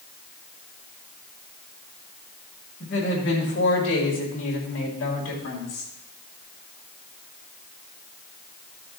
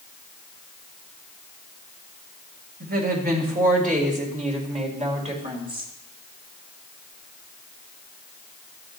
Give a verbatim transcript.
If it had been four days, it need have made no difference.